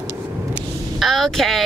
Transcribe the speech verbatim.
Okay.